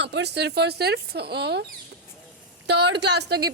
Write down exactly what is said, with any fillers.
यहाँ पर सिर्फ और सिर्फ थर्ड क्लास तक